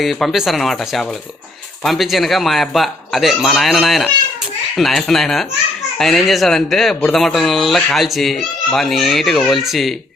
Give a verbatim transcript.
పంపిస్తారనమాట చేపలకు. పంపించాక మా అబ్బా అదే మా నాయన నాయన నాయన నాయన ఆయన ఏం చేశాడంటే బురద మట్టంలో కాల్చి బాగా నీట్గా ఒలిచి